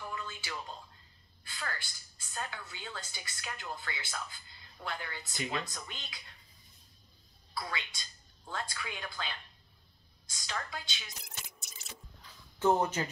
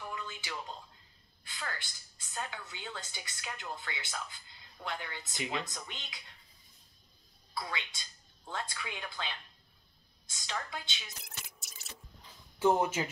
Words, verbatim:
totally doable. First, set a realistic schedule for yourself. Whether it's once a week, great. Let's create a plan. Start by choosing... तो